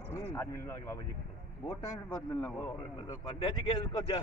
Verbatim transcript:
आज मिलना बाबू जी बहुत टाइम से बाद मिलना हुआ पंडित जी के